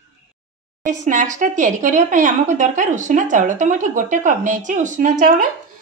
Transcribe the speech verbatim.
स्नैक्सटा तैयारी करने आमको दरकार उषुना चाउल। तो मुझे गोटे कप नहीं उषुना चाउल